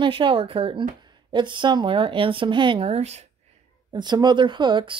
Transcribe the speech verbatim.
my shower curtain. It's somewhere, and some hangers, and some other hooks.